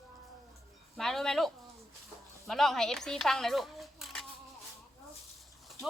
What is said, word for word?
มาดูไหมลูกมาลองให้เอฟซีฟังหน่อยลูก